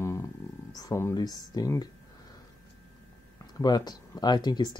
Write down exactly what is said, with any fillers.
from this thing, but I think it's